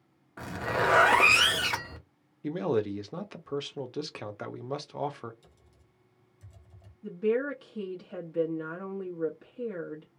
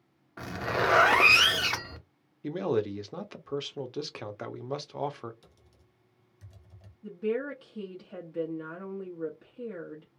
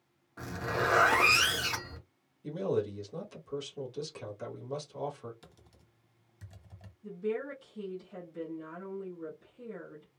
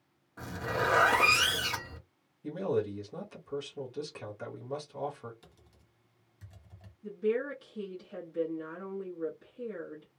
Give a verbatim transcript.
Humility is not the personal discount that we must offer. The barricade had been not only repaired,